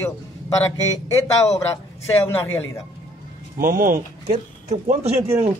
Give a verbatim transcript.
para que esta obra sea una realidad. Mamón, ¿qué, qué, ¿cuántos años tienen